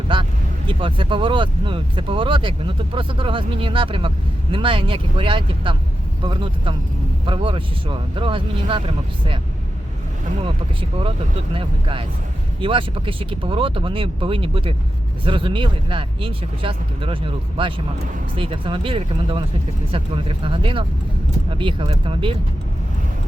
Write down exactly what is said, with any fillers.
Да? Типа це поворот, ну це поворот, якби, ну тут просто дорога змінює напрямок, немає ніяких варіантів там повернути там праворуч чи що. Дорога змінює напрямок, все. Тому показчик повороту тут не вмикається. І ваші показчики повороту, вони повинні бути зрозумілі для інших учасників дорожнього руху. Бачимо, стоїть автомобіль, рекомендована швидкість п'ятдесят кілометрів на годину. Об'їхали автомобіль.